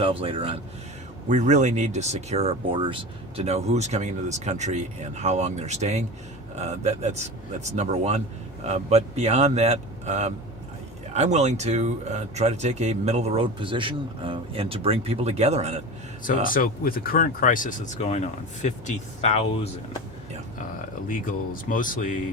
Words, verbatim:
later on. We really need to secure our borders to know who's coming into this country and how long they're staying. Uh, that, that's that's number one. Uh, but beyond that, um, I'm willing to uh, try to take a middle-of-the-road position uh, and to bring people together on it. So, uh, so with the current crisis that's going on, fifty thousand yeah. uh, illegals, mostly